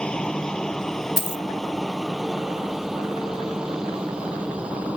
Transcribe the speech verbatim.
(no speech)